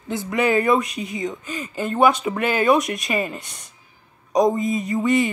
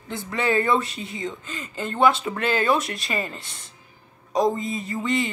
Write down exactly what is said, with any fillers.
This Blair Yoshi here, and you watch the Blair Yoshi channels. Oh yeah, you is.